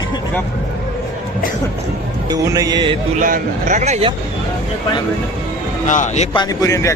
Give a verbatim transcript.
येऊ नये तुला रागडा या हा एक पाणीपुरी